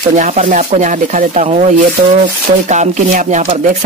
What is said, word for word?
तो यहाँ पर मैं आपको यहाँ दिखा देता हूँ। ये तो कोई काम की नहीं, आप यहाँ पर देख